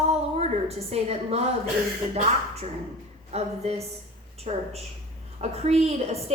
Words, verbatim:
tall order to say that love is the doctrine of this church. A creed, a